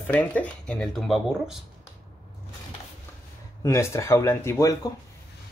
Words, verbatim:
frente en el tumbaburros, nuestra jaula antivuelco,